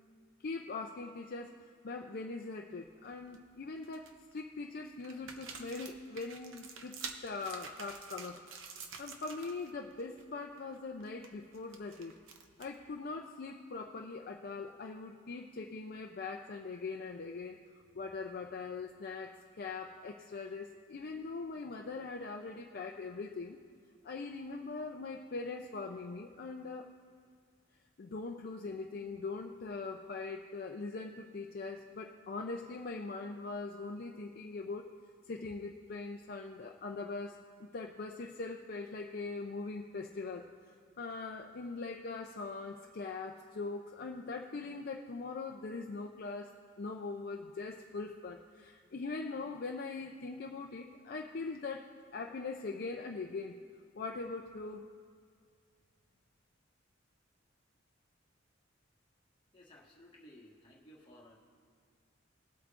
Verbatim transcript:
keep asking teachers, ma'am, when is the trip? And even that strict teachers used to smell when script uh, talk come up. And for me, the best part was the night before the trip. I could not sleep properly at all. I would keep checking my bags and again and again. Water bottle, snacks, cap, extra dress. Even though my mother had already packed everything, I remember my parents warning me and uh, don't lose anything, don't uh, fight, uh, listen to teachers. But honestly, my mind was only thinking about sitting with friends and uh, on the bus. That bus itself felt like a moving festival. Uh, in like uh, songs, claps, jokes, and that feeling that tomorrow there is no class, no homework, just full fun. Even now, when I think about it, I feel that happiness again and again. What about you? Yes, absolutely. Thank you for